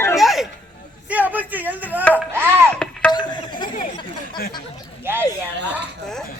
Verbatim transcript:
எழுதுடா